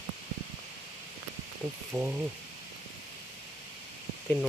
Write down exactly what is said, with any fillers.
Nó vô cái nồi